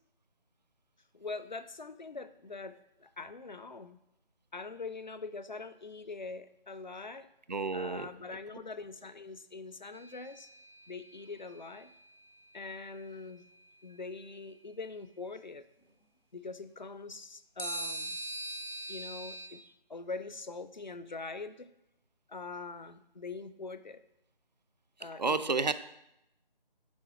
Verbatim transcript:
Well, that's something that that I don't know. I don't really know because I don't eat it a lot. Uh, Oh, But I know that in San in, in San Andres they eat it a lot, and they even import it because it comes, um, you know, it already salty and dried. Uh, they import it uh, oh, so into it has